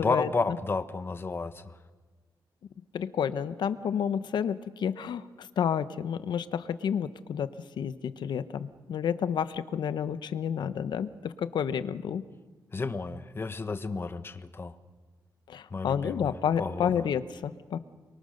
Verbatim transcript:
Барбап, да, по-моему, называется. Прикольно. Но там, по-моему, цены такие. Кстати, мы мы ж-то хотим вот куда-то съездить летом. Но летом в Африку, наверно, лучше не надо, да? Ты в какое время был? Зимой. Я всегда зимой раньше летал. Моя А, ну да, любимая па погода. погреться, по